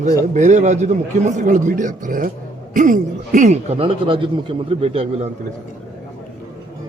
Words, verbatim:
ಅಂದರೆ ಬೇರೆ ರಾಜ್ಯದ ಮುಖ್ಯಮಂತ್ರಿಗಳು ಭೇಟಿ ಆಗ್ತಾರೆ, ಕರ್ನಾಟಕ ರಾಜ್ಯದ ಮುಖ್ಯಮಂತ್ರಿ ಭೇಟಿ ಆಗಲಿಲ್ಲ ಅಂತ ಹೇಳಿ ಸರ್.